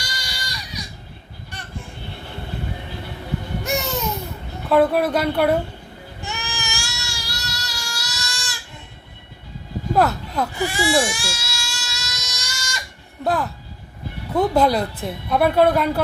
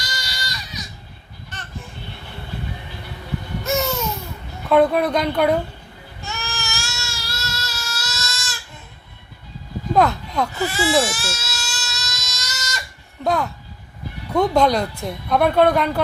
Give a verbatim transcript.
করো করো গান করো। বাহ বাহ খুব সুন্দর হচ্ছে, বাহ খুব ভালো হচ্ছে। আবার করো গান করো।